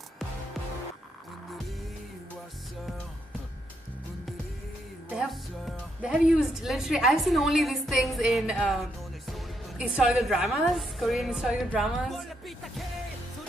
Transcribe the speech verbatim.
They have, they have used literally, I've seen only these things in uh, historical dramas, Korean historical dramas.